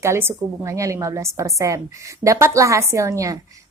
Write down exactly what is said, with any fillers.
kali suku bunganya lima belas persen. Dapatlah hasilnya.